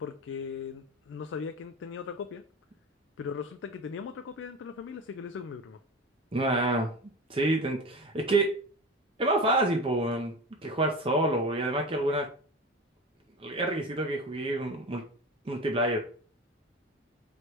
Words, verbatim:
porque no sabía quién tenía otra copia, pero resulta que teníamos otra copia dentro de la familia, así que lo hice con mi primo. Ah, sí, te- es que es más fácil po, weón, que jugar solo, po, y además que alguna es requisito que jugué mul- multiplayer.